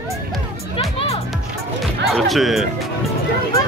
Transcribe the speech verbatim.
그렇지.